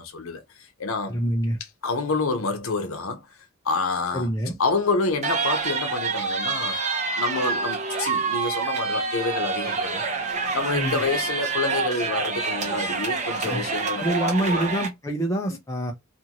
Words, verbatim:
நான் சொல்லுவேன். ஏன்னா, அருமைங்க. அவங்களும் ஒரு மருத்துவர் தான். ஆ சரிங்க. அவங்களும் என்ன பார்த்து என்ன பண்ணிட்டாங்கன்னா, நம்ம நம் சி நீங்க சொன்ன மாரி தான் தேவைகள் அதிகம்ன்றது. நம்ம இந்த ம். வயசுல குழந்தைகள் வர்றதுக்கு முன்னாடியே கொஞ்சம் விஷயங்கள் அது நம்ம இல்லாம பார்க்கணும். இதுதான் இதுதான் ஸ் அ